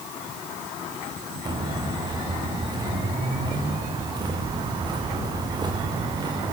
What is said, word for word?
(no speech)